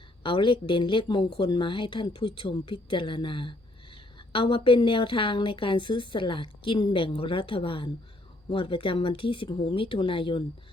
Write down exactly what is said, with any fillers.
เอาเลขเด่นเลขมงคลมาให้ท่านผู้ชมพิจารณาเอามาเป็นแนวทางในการซื้อสลากกินแบ่งรัฐบาลงวดประจำวันที่สิบหกมิถุนายน